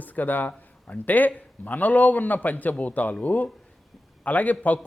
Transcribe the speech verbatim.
కదా. అంటే మనలో ఉన్న పంచభూతాలు అలాగే